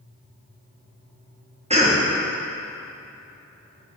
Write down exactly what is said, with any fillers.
(no speech)